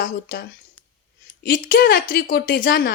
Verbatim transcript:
होता. इतक्या रात्री कोठे जाणार